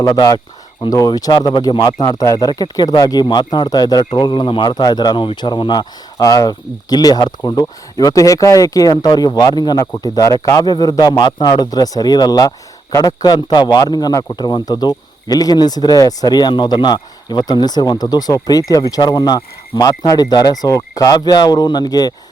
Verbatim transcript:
ಅಲ್ಲದ ಒಂದು ವಿಚಾರದ ಬಗ್ಗೆ ಮಾತನಾಡ್ತಾ ಇದ್ದಾರೆ, ಕೆಟ್ಟ ಕೆಟ್ಟದಾಗಿ ಮಾತನಾಡ್ತಾ ಇದ್ದಾರೆ, ಟ್ರೋಲ್ಗಳನ್ನು ಮಾಡ್ತಾ ಇದ್ದಾರೆ ಅನ್ನೋ ವಿಚಾರವನ್ನು ಗಿಲ್ಲಿ ಹರಿದುಕೊಂಡು ಇವತ್ತು ಏಕಾಏಕಿ ಅಂತ ಅವರಿಗೆ ವಾರ್ನಿಂಗನ್ನು ಕೊಟ್ಟಿದ್ದಾರೆ. ಕಾವ್ಯ ವಿರುದ್ಧ ಮಾತನಾಡಿದ್ರೆ ಸರಿ ಇರಲ್ಲ, ಖಡಕ್ ಅಂತ ವಾರ್ನಿಂಗನ್ನು ಕೊಟ್ಟಿರುವಂಥದ್ದು. ಎಲ್ಲಿಗೆ ನಿಲ್ಲಿಸಿದರೆ ಸರಿ ಅನ್ನೋದನ್ನು ಇವತ್ತು ನಿಲ್ಲಿಸಿರುವಂಥದ್ದು. ಸೊ ಪ್ರೀತಿಯ ವಿಚಾರವನ್ನು ಮಾತನಾಡಿದ್ದಾರೆ. ಸೊ ಕಾವ್ಯ ಅವರು ನನಗೆ